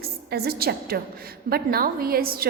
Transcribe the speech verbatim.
as a chapter, but now we as